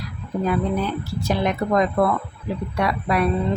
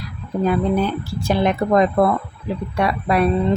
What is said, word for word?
അപ്പം ഞാൻ പിന്നെ കിച്ചണിലേക്ക് പോയപ്പോൾ ലുബിത്ത ഭയങ്കര